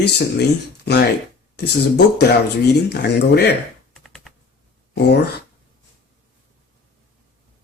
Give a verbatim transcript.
recently, like this is a book that I was reading, I can go there. Or